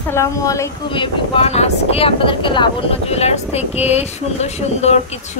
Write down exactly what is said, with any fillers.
আসসালামু আলাইকুম এভরিওয়ান, আজকে আপনাদেরকে লাবণ্য জুয়েলার্স থেকে সুন্দর সুন্দর কিছু